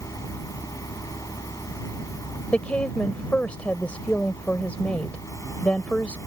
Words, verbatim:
The caveman first had this feeling for his mate, then for his